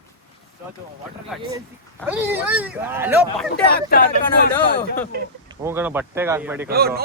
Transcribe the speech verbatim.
hello ಬಟ್ಟೆ ಹಾಕ್ಬೇಡಿ